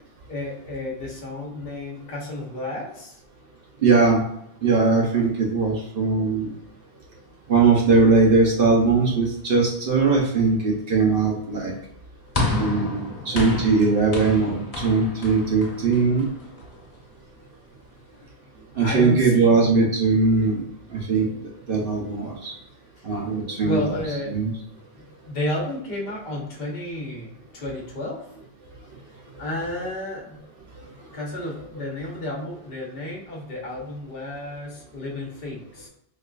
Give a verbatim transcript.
uh, uh, the song named Castle of Glass. Yeah, yeah, I think it was from one of their latest albums with Chester. I think it came out like in twenty eleven or twenty thirteen. I I think don't. it was between. I think that, that album was uh, between Well, those uh, things. the album came out on twenty twenty twelve. Uh, Castle of, the name of the album, the name of the album was Living Things.